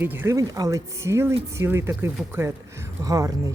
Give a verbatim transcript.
гривень, але цілий-цілий такий букет гарний.